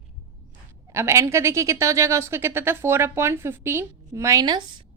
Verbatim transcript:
अब एन का देखिए कितना हो जाएगा, उसका कितना था फोर अपॉन फिफ्टीन माइनस